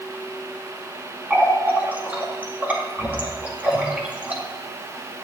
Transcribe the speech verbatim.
(no speech)